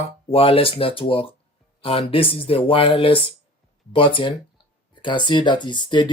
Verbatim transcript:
wireless network, and this is the wireless button. You can see that it's steady.